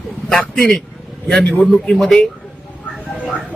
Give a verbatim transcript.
ताकदीने या निवडणुकीमध्ये